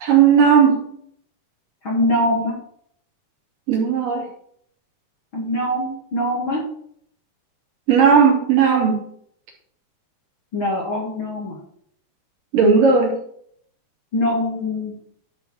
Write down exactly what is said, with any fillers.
Hâm nông. Hâm nôm á. Đúng rồi. Hâm nôm. Nôm á. Năm. Năm. N ôm nôm à. Đúng rồi. Nôm.